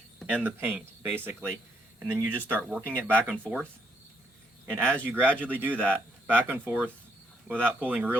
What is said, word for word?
and the paint, basically. And then you just start working it back and forth. And as you gradually do that, back and forth, without pulling really